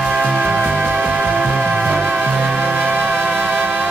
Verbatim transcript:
(no speech)